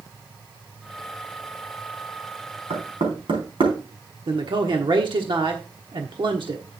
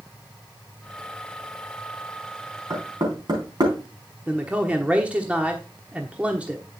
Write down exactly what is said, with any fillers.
Then the Kohen raised his knife and plunged it